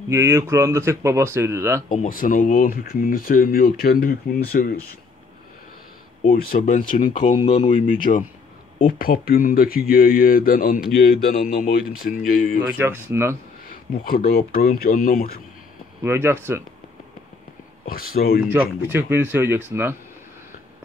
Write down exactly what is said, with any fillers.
Yeye Kur'an'da tek baba sevdi lan. Ama sen Allah'ın hükmünü sevmiyor, kendi hükmünü seviyorsun. Oysa ben senin kanundan uymayacağım. O papyonundaki Y'den an, Y'den anlamalıydım senin Y'yi. Uyacaksın lan. Bu kadar aptalım ki anlamadım. Uyacaksın. Asla uyumayacağım. Bir tek beni seveceksin lan.